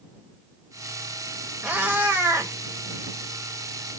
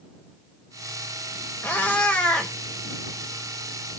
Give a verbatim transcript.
(no speech)